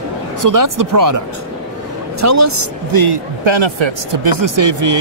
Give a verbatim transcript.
So that's the product. Tell us the benefits to business aviation